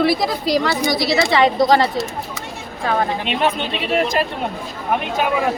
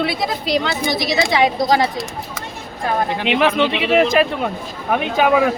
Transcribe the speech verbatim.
একটা ফেমাস নচিকেতা চায়ের দোকান আছে। চা বানায় ফেমাস নচিকেতা চায়ের দোকান। আমি চা বানাই।